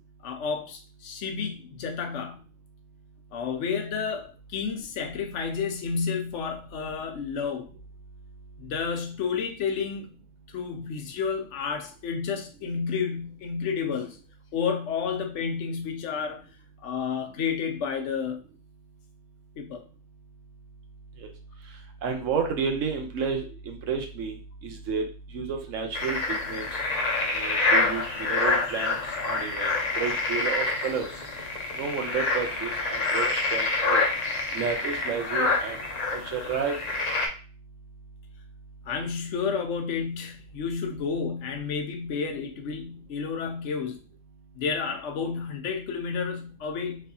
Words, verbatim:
uh, of Shibijataka, uh, where the king sacrifices himself for a love. The storytelling through visual arts, it's just incre- incredible. Or all the paintings which are uh, created by the people. Yes. And what really impressed, impressed me is their use of natural pigments. Uh, they use mineral plants and even bright yellow of colors. No wonder that this artwork stand out. Lapis lazuli and ochreite. I'm sure about it. You should go and maybe pair it with Ellora Caves. There are about one hundred kilometers away